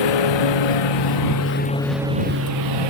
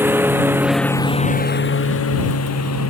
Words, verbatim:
(no speech)